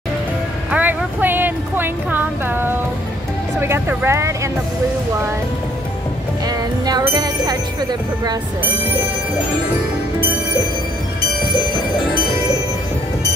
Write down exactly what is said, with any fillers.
All right, we're playing coin combo. So we got the red and the blue one. And now we're gonna touch for the progressive.